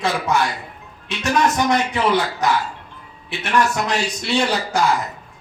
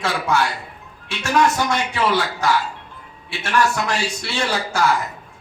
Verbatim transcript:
कर पाए। इतना समय क्यों लगता है? इतना समय इसलिए लगता है